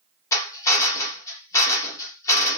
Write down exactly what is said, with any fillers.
(no speech)